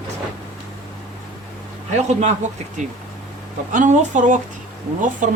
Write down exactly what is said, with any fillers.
هياخد معك وقت كتير. طب انا موفر وقتي ونوفر